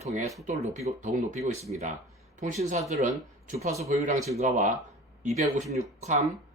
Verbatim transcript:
통해 속도를 높이고, 더욱 높이고 있습니다. 통신사들은 주파수 보유량 증가와 이백오십육 캄